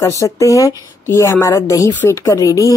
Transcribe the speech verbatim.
कर सकते हैं। तो ये हमारा दही फेंट कर रेडी है।